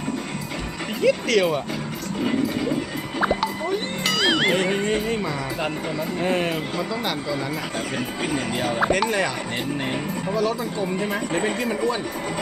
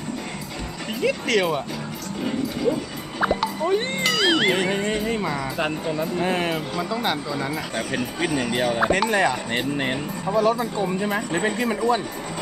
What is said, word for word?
นิดเดียวอ่ะเฮ้ยเฮ้ยเฮ้ยให้มาดันตัวนั้นเออมันต้องดันตัวนั้นอ่ะแต่เพนกวินอย่างเดียวเลยเน้นเลยอ่ะเน้นเน้นเพราะว่ารถมันกลมใช่ไหมหรือเพนกวินมันอ้วน